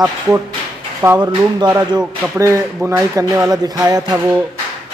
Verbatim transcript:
आपको power loom द्वारा जो कपड़े बुनाई करने वाला दिखाया था वो